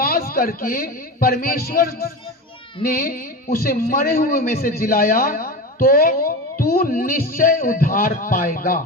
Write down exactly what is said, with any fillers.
पास करके परमेश्वर ने उसे मरे हुए में से जिलाया तो तू निश्चय उद्धार पाएगा।